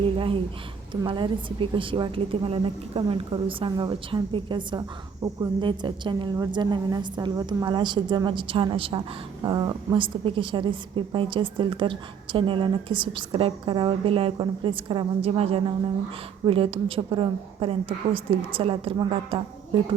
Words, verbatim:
आहे. तुम्हाला रेसिपी कशी वाटली ते मला नक्की कमेंट करून सांगावं. छानपैकी असं उकळून द्यायचं. चॅनलवर जर नवीन असाल व तुम्हाला असेच जर माझी छान अशा मस्तपैकी अशा रेसिपी पाहिजे असतील तर चॅनलला नक्की सबस्क्राईब करावं, बेल आयकॉन प्रेस करा म्हणजे माझ्या नवनवीन व्हिडिओ तुमच्यापर्यंत पोहोचतील. चला तर मग आता भेटू.